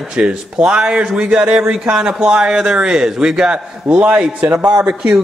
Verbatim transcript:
Pliers, we got every kind of plier there is. We've got lights and a barbecue